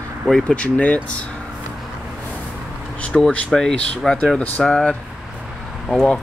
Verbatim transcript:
where you put your nets. Storage space right there on the side. I'll walk